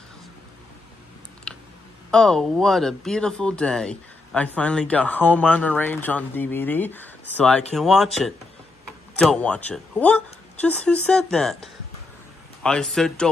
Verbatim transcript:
Oh, what a beautiful day. I finally got Home on the Range on D V D, so I can watch it. Don't watch it. What? Just who said that? I said don't.